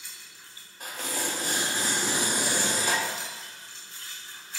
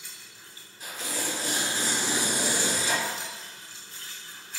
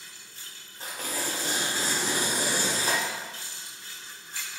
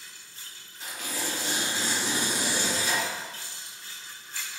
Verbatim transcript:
(no speech)